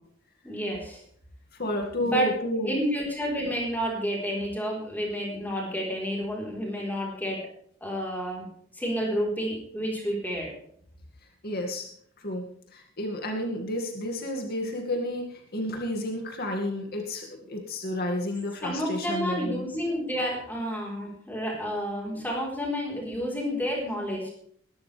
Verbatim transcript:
Yes. for But to in to future, we may not get any job, we may not get any loan, we may not get a single rupee which we paid. Yes, true. If- I mean, this this is basically increasing crime. It's it's rising the Some of them frustration are level. using their, uh, r- um, some of them are using their knowledge.